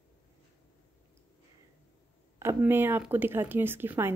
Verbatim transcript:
अब मैं आपको दिखाती हूँ इसकी फाइनल